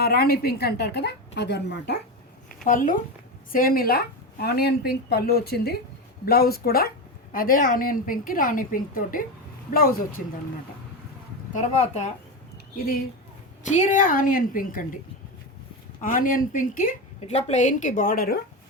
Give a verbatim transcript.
రాణి pink అంటారు కదా అదనమాట. పళ్ళు సేమ్ ఇలా ఆనియన్ పింక్ పళ్ళు వచ్చింది. బ్లౌజ్ కూడా అదే ఆనియన్ పింక్కి రాణి పింక్ తోటి బ్లౌజ్ వచ్చింది అనమాట. తర్వాత ఇది చీరే ఆనియన్ పింక్ అండి. ఆనియన్ పింక్కి ఇట్లా ప్లెయిన్కి బార్డరు,